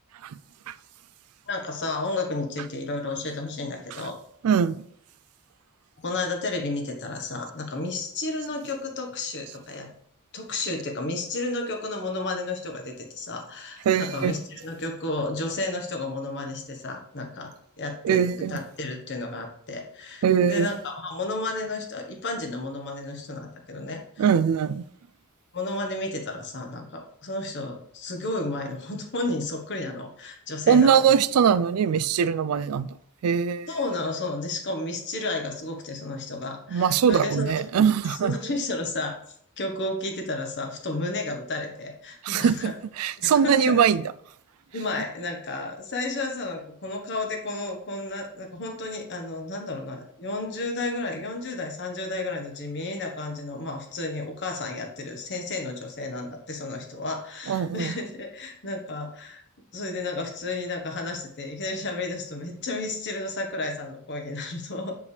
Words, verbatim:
なんかさ、音楽についていろいろ教えてほしいんだけど、うん。この間テレビ見てたらさ、なんかミスチルの曲特集とかや、特集っていうかミスチルの曲のモノマネの人が出ててさ、へなんかミスチルの曲を女性の人がモノマネしてさ、なんかやってる、歌え、ってるっていうのがあって、へで、なんかまあモノマネの人、一般人のモノマネの人なんだけどね、うんうん。モノマネ見てたらさ、なんかその人すごい上手いの、本当本人そっくりなの、女性な女ののに。人なのにミスチルの真似なんだ。へえ。そうなの、そうで、しかもミスチル愛がすごくて、その人が。まあそうそれで、その、だろうね。その人のさ、曲を聴いてたらさ、ふと胸が打たれて、そんなにうまいんだ。うまい。なんか、最初はさ、なんかこの顔でこの、こんな、なんか本当に、あの、なんだろうな、よんじゅう代ぐらい、よんじゅう代、さんじゅう代ぐらいの地味な感じの、まあ普通にお母さんやってる先生の女性なんだって、その人は。うんうん。で、なんか、それでなんか普通になんか話してて、いきなり喋り出すとめっちゃミスチルの桜井さんの声になると、